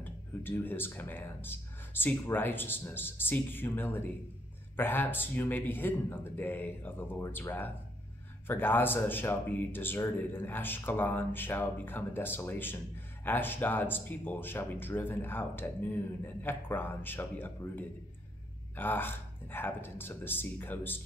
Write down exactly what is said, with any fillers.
who do his commands. Seek righteousness, seek humility. Perhaps you may be hidden on the day of the Lord's wrath. For Gaza shall be deserted, and Ashkelon shall become a desolation. Ashdod's people shall be driven out at noon, and Ekron shall be uprooted. Ah, inhabitants of the sea coast,